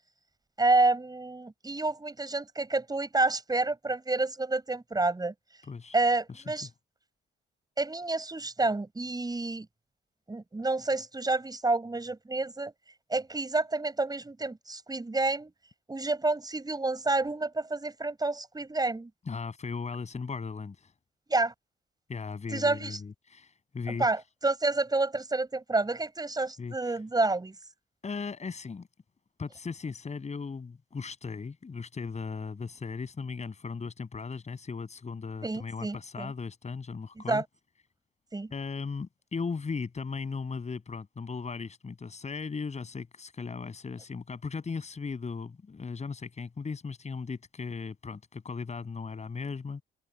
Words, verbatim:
Um, e houve muita gente que acatou e está à espera para ver a segunda temporada. Pois, uh, mas a minha sugestão, e não sei se tu já viste alguma japonesa, é que exatamente ao mesmo tempo de Squid Game, o Japão decidiu lançar uma para fazer frente ao Squid Game. Ah, foi o Alice in Borderland. Yeah. Yeah, vi, tu já vi, viste? Vi, vi. Epá, estou ansiosa pela terceira temporada. O que é que tu achaste de, de Alice? Uh, é assim, para te ser sincero, eu gostei. Gostei da, da série. Se não me engano, foram duas temporadas, né? Saiu a segunda sim, também sim, o ano passado, sim. Este ano, já não me recordo. Exato. Sim. Um, eu vi também numa de, pronto, não vou levar isto muito a sério, já sei que se calhar vai ser assim um bocado, porque já tinha recebido, já não sei quem é que me disse, mas tinham-me dito que, pronto, que a qualidade não era a mesma.